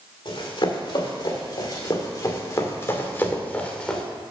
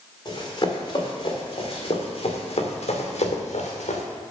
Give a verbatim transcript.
(no speech)